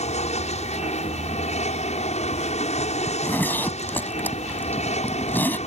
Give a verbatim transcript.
(no speech)